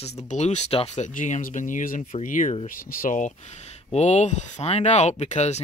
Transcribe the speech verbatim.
This is the blue stuff that G M's been using for years. So we'll find out, because